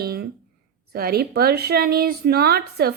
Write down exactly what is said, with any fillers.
Sorry, person is not suffering.